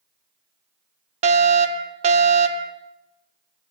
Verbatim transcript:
(no speech)